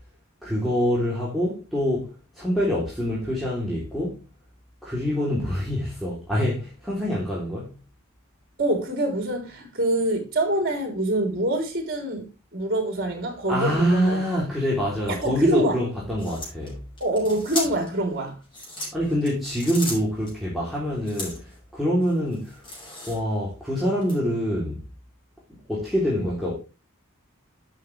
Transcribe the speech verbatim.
그거를 하고 또 성별이 없음을 표시하는 게 있고, 그리고는 모르겠어. 아예 상상이 안 가는걸? 어, 그게 무슨 그 저번에 무슨 무엇이든 물어보살인가? 거기 보면 아 그래 맞아. 약간 거기서 그런 거야. 그런 거 봤던 것 같아. 어, 어 그런 거야 그런 거야. 아니 근데 지금도 그렇게 막 하면은, 그러면은 와 그 사람들은 어떻게 되는 거야? 그러니까